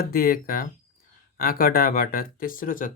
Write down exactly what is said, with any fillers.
मध्येका आँकडाबाट तेस्रो